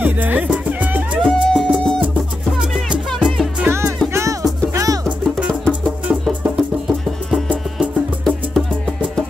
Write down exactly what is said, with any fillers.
Đấy.